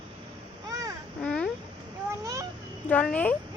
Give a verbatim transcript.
হুম জল নেই